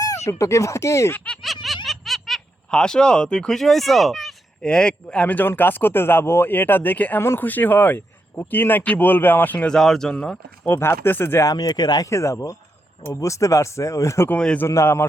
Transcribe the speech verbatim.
টুকটুকি পাখি হাসো, তুই খুশি হয়েছ? এক আমি যখন কাজ করতে যাব এটা দেখে এমন খুশি হয়, কি না কি বলবে আমার সঙ্গে যাওয়ার জন্য। ও ভাবতেছে যে আমি একে রেখে যাব, ও বুঝতে পারছে ওই রকম, এই জন্য আমার